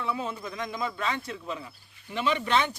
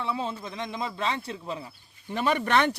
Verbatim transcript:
இல்லாமல் வந்து பார்த்தீங்கன்னா இந்த மாதிரி பிரான்ச் இருக்குது பாருங்கள். இந்த மாதிரி பிரான்ச்